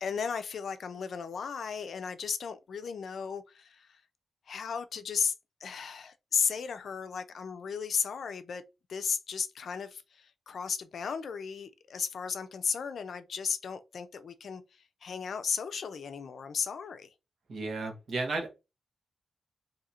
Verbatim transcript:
And then I feel like I'm living a lie, and I just don't really know how to just say to her, like, "I'm really sorry, but this just kind of crossed a boundary as far as I'm concerned, and I just don't think that we can hang out socially anymore. I'm sorry." Yeah, yeah, and I